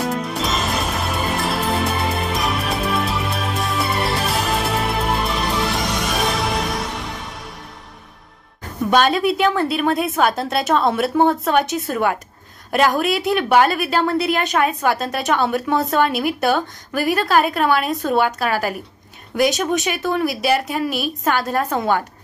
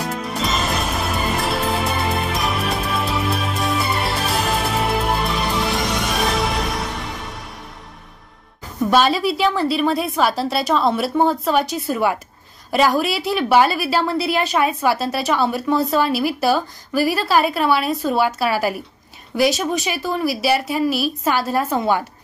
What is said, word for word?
बालविद्या मंदिरमध्ये स्वातंत्र्याच्या अमृत महोत्सवाची सुरुवात। राहुरी येथील बालविद्या मंदिर या शाळेत स्वातंत्र्याच्या अमृत महोत्सवानिमित्त विविध कार्यक्रमाने सुरुवात करण्यात आली। वेशभूषेतून विद्यार्थ्यांनी साधला संवाद।